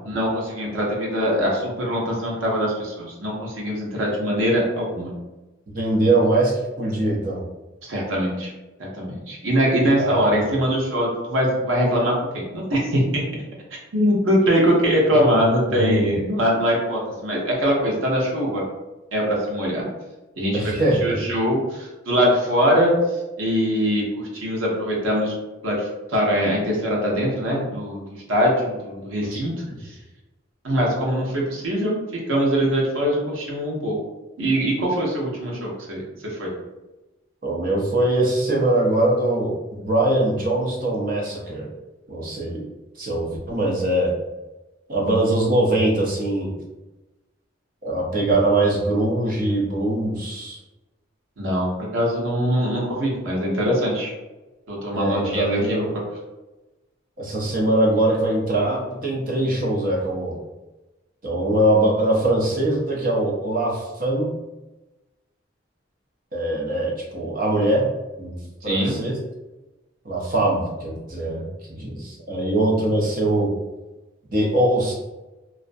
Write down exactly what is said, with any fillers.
Não conseguiu entrar devido à à superlotação que estava das pessoas. Não conseguimos entrar de maneira alguma. Venderam mais que podia, então. Certamente, certamente. E, na, e nessa hora, em cima do show, tu vai, vai reclamar com quem? Não tem. Não tem com quem reclamar, não tem. Não há, não há hipótese. Mas é aquela coisa, tá na chuva, é para se molhar. E a gente foi curtir o show do lado de fora e curtimos, aproveitamos. Claro, a intenção era estar dentro, né, do, do estádio, do, do recinto. Mas como não foi possível, ficamos ali do lado de fora e curtimos um pouco. E, e qual foi o seu último show que você, que você foi? O meu foi essa semana agora do Brian Johnston Massacre. Não sei se eu ouvi, mas é uma banda dos anos noventa, assim. Uma pegada mais grunge, blues. Não, por acaso não, nunca ouvi, mas é interessante. Tô tomando É, notinhas tá aqui. tendo. vou- Essa semana agora que vai entrar, tem três shows, é, como. Então, uma é uma banda francesa, que é o La Femme, é, né, tipo, a mulher, em Sim. francês. La Femme, quer dizer, né, que diz. Aí outro vai ser o The All